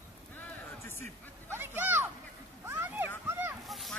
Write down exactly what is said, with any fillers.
Тесим.